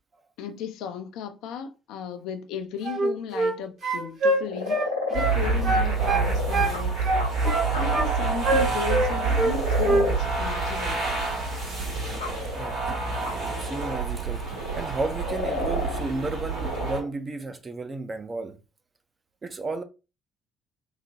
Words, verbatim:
At the Songkapa, uh, with every home light up beautifully, the whole night feels like like the sun controls it, and it's very mag- magical. Yeah, so magical. And how we can ignore Sundarban Ban Bibi festival in Bengal? It's all